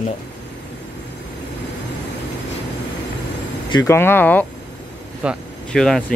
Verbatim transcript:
了，举刚好，算，就段时间。